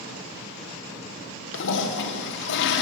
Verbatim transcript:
(no speech)